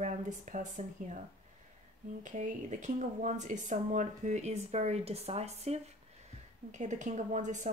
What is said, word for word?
around this person here. Okay, the King of Wands is someone who is very decisive. Okay, the King of Wands is